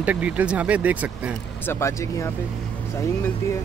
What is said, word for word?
Contact details यहाँ पे देख सकते हैं। अपाचे की यहाँ पे साइनिंग मिलती है।